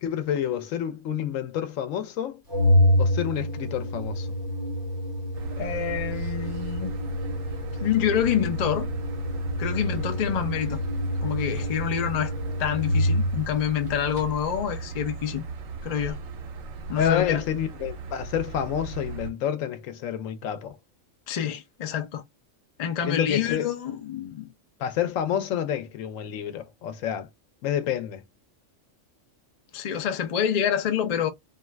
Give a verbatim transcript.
¿Qué preferimos? ¿Ser un un inventor famoso o ser un escritor famoso? Em, yo creo que inventor. Creo que inventor tiene más mérito. Como que escribir un libro no es tan difícil. En cambio, inventar algo nuevo es, sí es difícil, creo yo. No sé Bueno, lo que para ser, inve- para ser famoso inventor tenés que ser muy capo. Sí, exacto. En cambio, el Siento que libro. ser, para ser famoso no tenés que escribir un buen libro. O sea, me depende. Sí, o sea, se puede llegar a hacerlo, pero